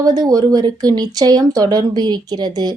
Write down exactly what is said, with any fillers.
ஒருவருக்கு நிச்சயம் தொடர்பு இருக்கிறது.